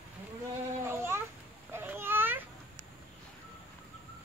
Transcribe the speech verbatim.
Ayah.